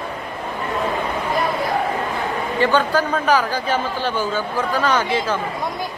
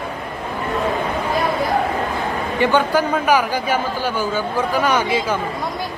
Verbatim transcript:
ये बर्तन भंडार का क्या मतलब है? बर्तन आगे काम